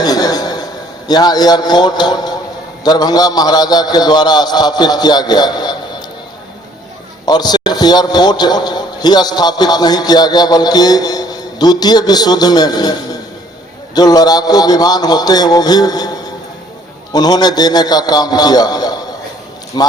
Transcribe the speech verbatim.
यहाँ एयरपोर्ट दरभंगा महाराजा के द्वारा स्थापित किया गया और सिर्फ एयरपोर्ट ही स्थापित नहीं किया गया बल्कि द्वितीय विश्व युद्ध में भी जो लड़ाकू विमान होते हैं वो भी उन्होंने देने का काम किया।